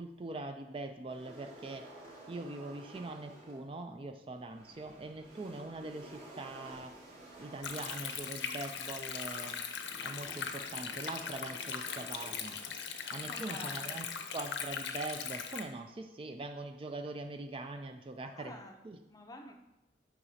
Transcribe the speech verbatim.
cultura di baseball perché io vivo vicino a Nettuno, io sto ad Anzio, e Nettuno è una delle città italiane dove il baseball è, è molto importante, l'altra penso che sia Parma. A Ah, Nettuno c'è una grande dai. squadra di baseball, come no? Sì, sì, vengono i giocatori americani a giocare. Ah, ma vanno.